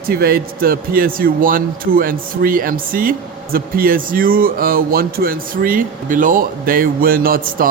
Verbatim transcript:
activate the P S U one, two and three M C. The P S U uh, one, two and three below, they will not start.